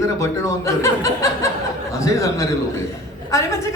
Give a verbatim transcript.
जरा button on कर असेही सांगणारे लोक आहेत. अरे म्हणजे